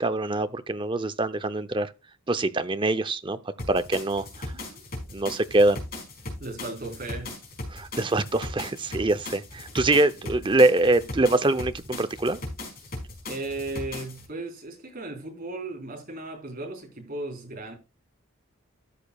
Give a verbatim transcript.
cabronada porque no los están dejando entrar. Pues sí, también ellos, ¿no? Para, para que no, no se quedan. Les faltó fe. Les faltó fe, sí, ya sé. ¿Tú sigues, le, eh, le vas a algún equipo en particular? Eh, pues es que con el fútbol, más que nada, pues veo a los equipos grandes.